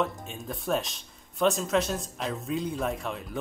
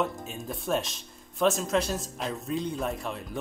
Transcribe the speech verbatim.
in the flesh. First impressions, I really like how it looks.